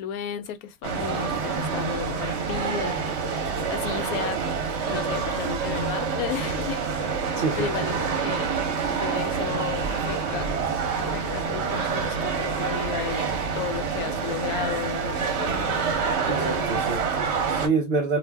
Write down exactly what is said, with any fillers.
influencer, que es famoso, que está compartida, así sea, no sé, de verdad, sí, sí. Igual, eh, eso afecta, afecta todo lo que has logrado. Sí, es verdad.